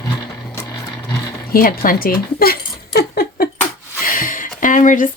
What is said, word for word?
He had plenty. And we're just